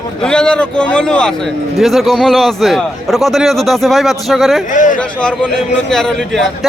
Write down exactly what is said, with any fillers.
দুই হাজার কম হলেও আছে দুই হাজার কম হলেও আছে ওটা কত লিটার দুধ আছে ভাই বাচ্চা সহকারে? সর্বনিম্ন তেরো লিটার